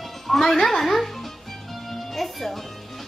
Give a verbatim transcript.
No hay nada, ¿no? Eso.